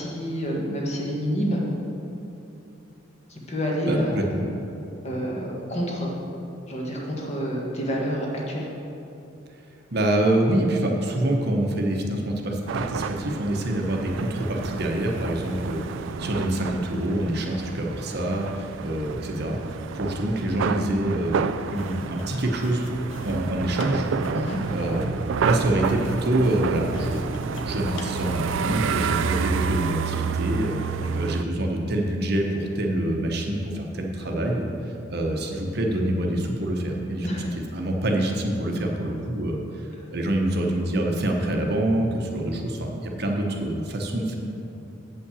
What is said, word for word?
si, heu, même si elle est minime qui peut aller, Heu, ouais. heu heu, contre, j'ai envie de dire contre, heu, tes valeurs actuelles? Bah, heu, oui, puis enfin, souvent quand on fait des financements tipas participatifs, on essaie d'avoir des contreparties derrière. Par exemple, heu, si on donne cinquante euros en échange, tu peux avoir ça, heu, et cetera. Pour justement que les gens ils aient, heu, une un petit quelque chose en en échange. Mmh mh. Heu, là ça aurait été plutôt, heu, voilà, je je suis un artisan indépendant, je dois développer mon activité, heu, j'ai besoin de tel budget pour telle, heu, machine, pour faire tel travail, heu, s'il vous plaît, donnez-moi des sous pour le faire. Et je c'était vraiment pas légitime pour le faire pour le coup, heu, les gens ils nous auraient dû me dire: «Fais un prêt à la banque», ce genre de choses. Enfin, il y a plein d'autres façons de faire.